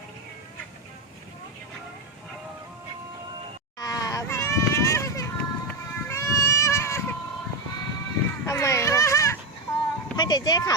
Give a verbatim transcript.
ทำไมให้เจเจ๊ขับ